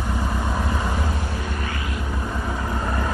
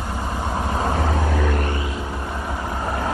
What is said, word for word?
(no speech)